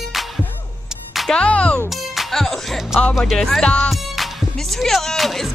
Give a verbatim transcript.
Go! Oh, okay. Oh my goodness, stop. Mister Yellow is